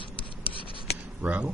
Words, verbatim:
row.